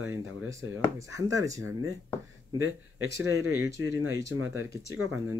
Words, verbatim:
다닌다고 그랬어요. 그래서 한 달이 지났네. 근데 엑스레이를 일주일이나 이 주마다 이렇게 찍어 봤는데